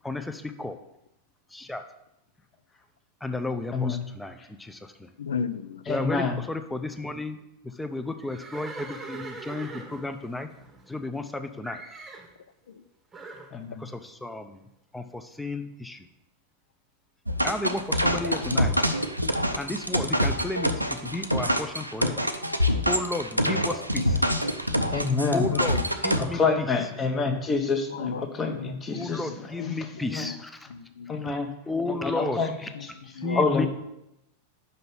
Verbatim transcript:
unnecessary call shut. And the Lord will help Amen. us tonight in Jesus' name. Amen. We are very sorry for this morning. We said we're going to explore everything. Join the program tonight. It's going to be one service tonight. Amen. Because of some unforeseen issue. I have a word for somebody here tonight. And this word, you can claim it. It will be our portion forever. Oh Lord, give us peace. Amen. Oh Lord, give me peace. That. Amen. Jesus, I proclaim in Jesus. Oh Lord, give me peace. Amen. Oh Lord, give me